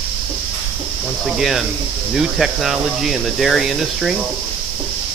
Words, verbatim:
Once again, new technology in the dairy industry.